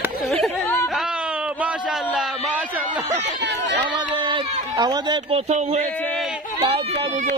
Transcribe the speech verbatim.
মাশাআল্লাহ মাশাআল্লাহ আমাদের আমাদের প্রথম হয়েছে